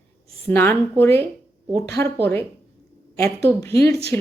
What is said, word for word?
স্নান করে ওঠার পরে এত ভিড় ছিল